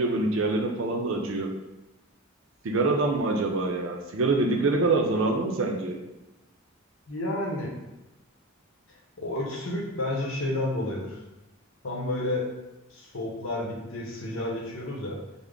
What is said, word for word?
böyle ciğerlerim falan da acıyor. Sigaradan mı acaba ya? Sigara dedikleri kadar zararlı mı sence? Yani o öksürük bence şeyden dolayıdır. Tam böyle soğuklar bitti, sıcağa geçiyoruz ya.